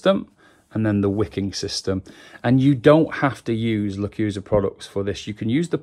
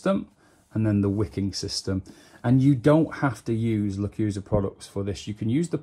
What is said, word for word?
and then the wicking system. And you don't have to use Lacusa products for this. You can use the